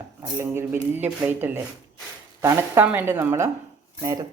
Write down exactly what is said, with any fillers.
അല്ലെങ്കിൽ വലിയ പ്ലേറ്റല്ലേ, തണുക്കാൻ വേണ്ടി നമ്മൾ നേരത്തെ